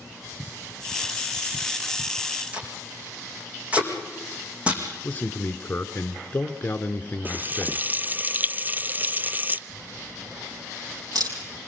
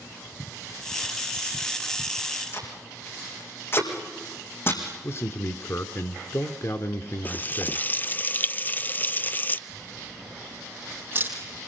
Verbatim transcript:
Listen to me, Kirk, and don't doubt anything I say.